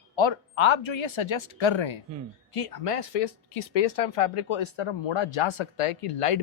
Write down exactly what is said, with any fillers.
और आप जो ये सजेस्ट कर रहे हैं कि मैं स्पेस की स्पेस टाइम फैब्रिक को इस तरह मोड़ा जा सकता है कि लाइट